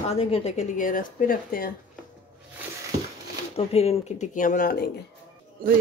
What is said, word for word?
आधे घंटे के लिए रेस्ट पे रखते हैं, तो फिर इनकी टिक्कियाँ बना लेंगे।